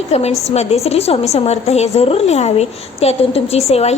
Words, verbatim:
कमेंट्समध्ये श्री स्वामी समर्थ हे जरूर लिहावे, त्यातून तुमची सेवा